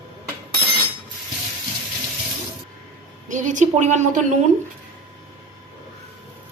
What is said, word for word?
দিয়ে দিচ্ছি পরিমাণ মতো নুন,